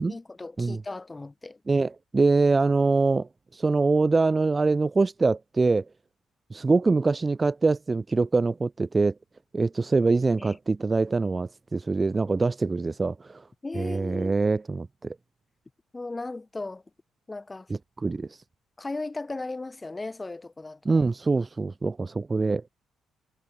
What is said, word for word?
いいことをうん。聞いたと思って。ね、で、あの、そのオーダーのあれ残してあって、すごく昔に買ったやつでも記録が残ってて、えっと、そういえば以前買っていただいたのは、つって、それでなんか出してくれてさ、えー、へえーと思って、もうなんと、なんか、びっくりです。通いたくなりますよね、そういうとこだと。うん、そうそうそう。だからそこで、